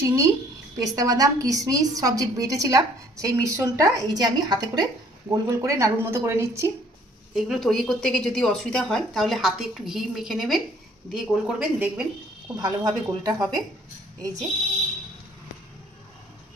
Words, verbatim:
চিনি, পেস্তা বাদাম, কিশমিশ সব যে বেটেছিলাম সেই মিশ্রণটা এই যে আমি হাতে করে গোল গোল করে নাড়ুর মতো করে নিচ্ছি। এগুলো তৈরি করতে গিয়ে যদি অসুবিধা হয় তাহলে হাতে একটু ঘি মেখে নেবেন, দিয়ে গোল করবেন, দেখবেন খুব ভালোভাবে গোলটা হবে। এই যে